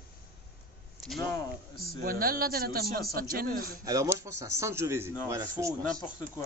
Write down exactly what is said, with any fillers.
Non, c'est. Buonello della Montacello. Alors moi je pense que c'est un Sangiovese. Non, voilà, faux, n'importe quoi.